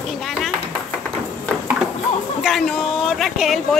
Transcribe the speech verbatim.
¿Quién gana? Ganó Raquel. Voy